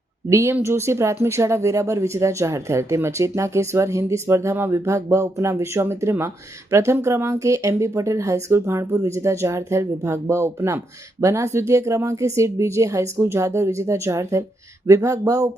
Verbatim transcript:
DM Joshi પ્રાથમિક શાળા વેરાબર વિજેતા જાહેર થયેલ. તેમજ ચેતનાકેશ્વર હિન્દી સ્પર્ધામાં વિભાગ બ ઉપનામ વિશ્વામિત્રમાં પ્રથમ ક્રમાંકે એમબી પટેલ હાઈસ્કૂલ ભાણપુર વિજેતા જાહેર થયેલ. વિભાગ બ ઉપનામ બનાસ દ્વિતીય ક્રમાંકે સીટ બીજે હાઈસ્કૂલ જાદર વિજેતા જાહેર થયેલ. વિભાગ બ